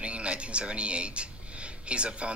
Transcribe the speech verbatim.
in nineteen seventy-eight. He's a founder